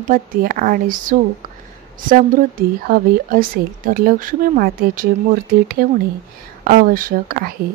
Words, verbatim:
संपत्ती आणि सुख समृद्धी हवी असेल तर लक्ष्मी मातेची मूर्ती ठेवणे आवश्यक आहे।